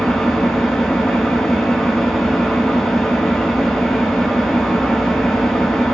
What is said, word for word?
(no speech)